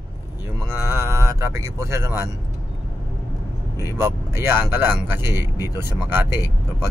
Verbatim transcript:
Yung mga traffic enforcer naman, yung iba, ayaan ka lang kasi dito sa Makati. Pero pag